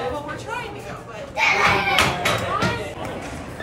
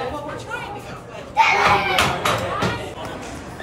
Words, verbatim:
Well, we're trying to go, but...